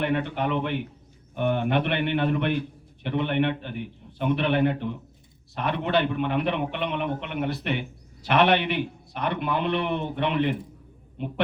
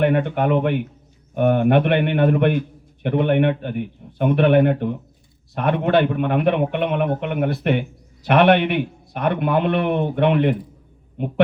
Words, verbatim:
అయినట్టు కాలువపై నదులు అయినాయి, నదులపై చెరువులు అయినట్టు అది సముద్రాలు అయినట్టు సార్ కూడా ఇప్పుడు మనందరం ఒక్కళ్ళం వల్ల ఒక్కళ్ళం కలిస్తే చాలా ఇది సార్కు మామూలు గ్రౌండ్ లేదు. ముప్పై